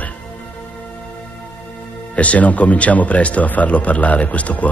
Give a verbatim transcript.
E se non cominciamo presto a farlo parlare questo cuore?